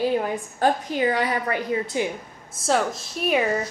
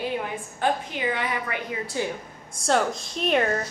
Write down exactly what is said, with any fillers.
Anyways, up here, I have right here too. So here,